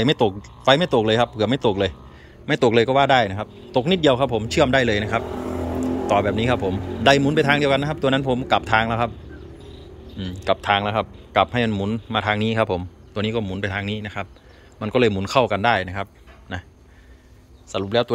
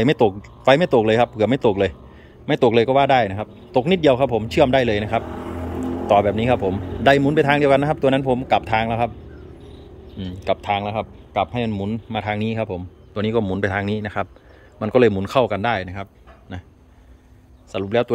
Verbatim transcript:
ไม่ตกไฟไม่ตกเลยครับเกือบไม่ตกเลยไม่ตกเลยก็ว่าได้นะครับตกนิดเดียวครับผมเชื่อมได้เลยนะครับต่อแบบนี้ครับผมไดหมุนไปทางเดียวกันนะครับตัวนั้นผมกลับทางแล้วครับอืมกลับทางแล้วครับกลับให้มันหมุนมาทางนี้ครับผมตัวนี้ก็หมุนไปทางนี้นะครับมันก็เลยหมุนเข้ากันได้นะครับนะสรุปแล้วตัว